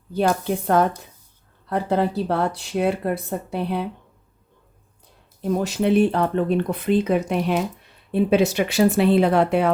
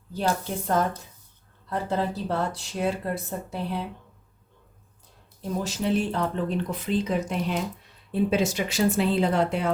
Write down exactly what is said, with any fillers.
ये आपके साथ हर तरह की बात शेयर कर सकते हैं। इमोशनली आप लोग इनको फ्री करते हैं, इन पे रिस्ट्रिक्शंस नहीं लगाते आप।